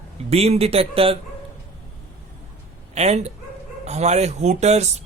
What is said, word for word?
beam detector and हमारे hooters